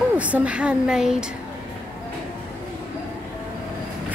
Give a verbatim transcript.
Oh, some handmade